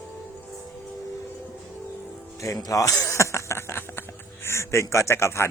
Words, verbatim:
เพลงเพราะ เพลงก๊อตจักรพันธ์